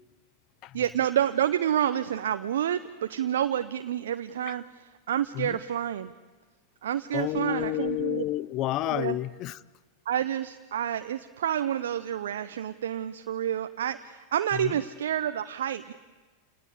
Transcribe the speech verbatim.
Yeah, no, don't don't get me wrong. Listen, I would, but you know what get me every time? I'm scared of Mhm. flying. I'm scared of flying. I can't. Oh, Yeah, why? I just I it's probably one of those irrational things for real. I I'm not even Mhm. scared of the height.